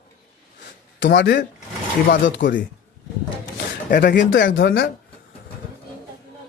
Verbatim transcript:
তোমারই ইবাদত করি। এটা কিন্তু এক ধরনের